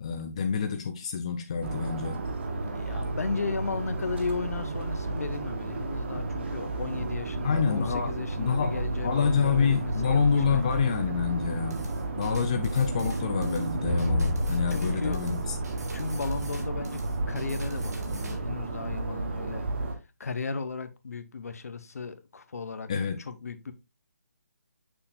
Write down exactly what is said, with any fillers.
Ee, Dembele de çok iyi sezon çıkardı bence. Ya bence Yamal ne kadar iyi oynarsa oynasın verilmemeli. Daha çünkü on yedi yaşında, Aynen, on sekiz daha, yaşında daha geleceği alacağı bir Ballon d'Or'lar var yani bence ya. Daha alacağı birkaç Ballon d'Or var belki de Yamal'ın. Yani eğer böyle devam ederse. Çünkü Ballon d'Or'da bence kariyere de bakıyor. Henüz daha Yamal'ın öyle kariyer olarak büyük bir başarısı, kupa olarak Evet. çok büyük bir